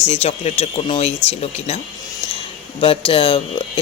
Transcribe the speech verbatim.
যে চকলেটের কোনো ই ছিল কিনা, বাট